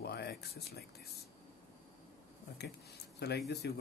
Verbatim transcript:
y-axis like this. Okay, so like this you